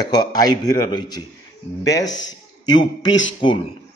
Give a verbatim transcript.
देख आईवी रही dash UP school